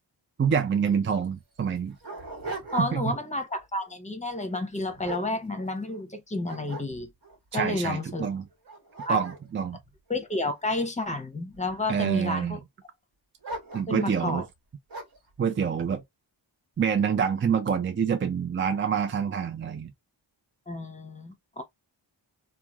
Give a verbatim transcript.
ทุกอย่างเป็นเงินเป็นทองสมัยนี้ อ๋อหนูว่ามันมาจากการในนี้แน่เลยบางทีเราไปละแวกนั้นแล้วไม่รู้จะกินอะไรดีก็ใช่เลยลใช่องเสิร์ชถูกต้องถูกต้องถูกต้องก๋วยเตี๋ยวใกล้ฉันแล้วก็เจะมีร้านพวกออก๋ขึ้นวยเตี๋ยวมาก่อนก๋วยเตี๋ยวแบบแบรนด์ดังๆขึ้นมาก่อนเนี่ยที่จะเป็นร้านอาม่าข้างทางอะไรเงี้ยอ่า